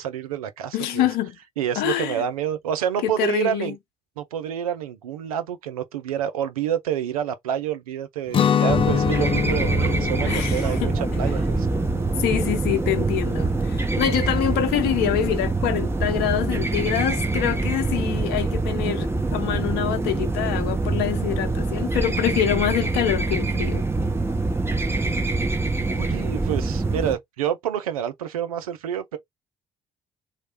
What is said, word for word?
salir de la casa, pues, y es lo que me da miedo. O sea, no podría ir a ni, no podría ir a ningún lado que no tuviera, olvídate de ir a la playa, olvídate de ya, pues que en zona costera hay mucha playa, pues. Sí, sí, sí, te entiendo. No, yo también preferiría vivir a cuarenta grados centígrados. Creo que sí hay que tener a mano una botellita de agua por la deshidratación, pero prefiero más el calor que el frío. Pues mira, yo por lo general prefiero más el frío, pero